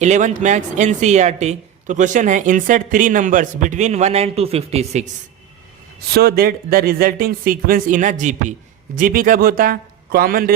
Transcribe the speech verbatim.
Eleventh maths NCERT. तो question है insert three numbers between one and to fifty six so that the resulting sequence in a GP. GP कब होता? Common